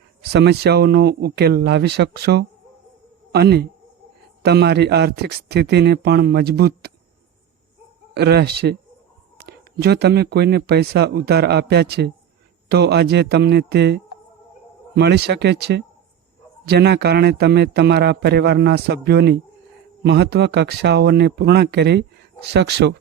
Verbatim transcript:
સમસ્યાઓનો ઉકેલ લાવી શકશો અને તમારી આર્થિક સ્થિતિને પણ મજબૂત રહેશે. જો તમે કોઈને પૈસા ઉધાર આપ્યા છે તો આજે તમને તે મળી શકે છે, જેના કારણે તમે તમારા પરિવારના સભ્યોની મહત્વાકાંક્ષાઓને પૂર્ણ કરી શકશો.